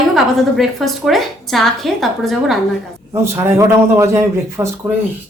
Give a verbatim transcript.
হোক আপাতত ব্রেকফাস্ট করে চা খেয়ে তারপরে যাবো রান্নার কাজ। এবং সাড়ে এগারোটার মতো বাজে আমি ব্রেকফাস্ট করে